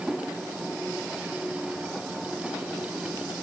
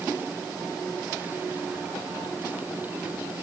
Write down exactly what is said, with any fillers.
(no speech)